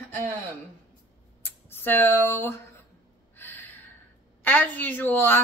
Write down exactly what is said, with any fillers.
Um, so as usual, I